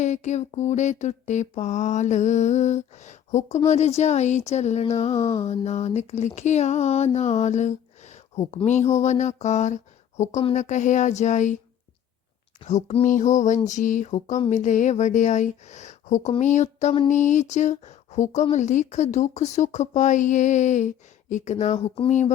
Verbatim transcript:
ਕਿਵ ਕੂੜੇ ਟੁੱਟੇ ਪਾਲ। ਹੁਕਮ ਰਜਾਈ ਚੱਲਣਾ ਨਾਨਕ ਲਿਖਿਆ ਨਾਲ। ਹੁਕਮੀ ਹੋਵਨ ਆਕਾਰ ਹੁਕਮ ਨ ਕਹਿਆ ਜਾਈ। ਹੁਕਮੀ ਹੋਵਨ ਜੀ ਹੁਕਮ ਮਿਲੇ ਵਡਿਆਈ। ਹੁਕਮੀ ਉੱਤਮ ਨੀਚ ਹੁਕਮ ਲਿਖ ਦੁੱਖ ਸੁਖ ਪਾਈਏ। ਇਕ ਨਾ ਹੁਕਮੀ